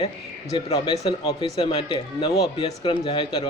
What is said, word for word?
જે probation officer માટે નવો અભ્યાસક્રમ જાહેર કરવા